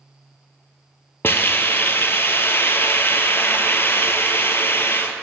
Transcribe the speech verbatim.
(no speech)